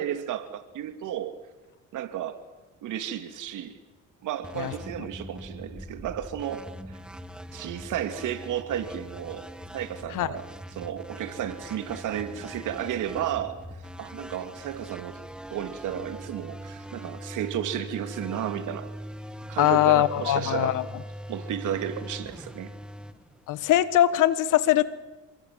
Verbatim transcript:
ですかとかっていうとなんか嬉しいですし、まあこれは女性でも一緒かもしれないですけど、なんかその小さい成功体験をさやかさんがそのお客さんに積み重ねさせてあげれば、あ、なんかさやかさんのところに来たらいつもなんか成長してる気がするなみたいな感覚がもしかしたら持っていただけるかもしれないですよね。成長を感じさせる